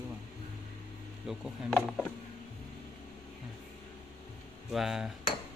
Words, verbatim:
logo hai mươi và